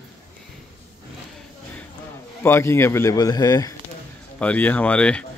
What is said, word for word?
Parking available है। और ये हमारे